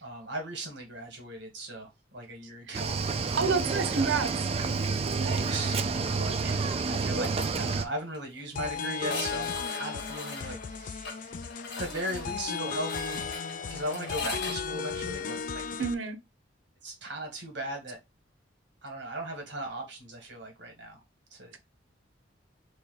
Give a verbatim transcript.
Um, I recently graduated, so like a year ago. I'll go first, congrats. Thanks. I feel like I haven't really used my degree yet, so I'm kind of feeling like at the very least it'll help me because I want to go back to school eventually. But like, mm-hmm. It's kind of too bad that I don't know. I don't have a ton of options. I feel like right now to